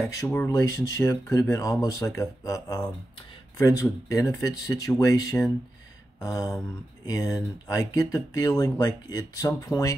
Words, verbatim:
sexual relationship. Could have been almost like a, a um, friends with benefit situation. Um, and I get the feeling like at some point